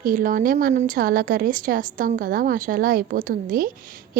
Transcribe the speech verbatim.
ఈలోనే మనం చాలా కర్రీస్ చేస్తాం కదా, మసాలా అయిపోతుంది.